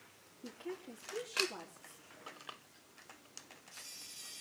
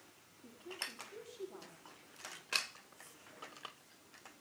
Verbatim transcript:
Be careful, here she was.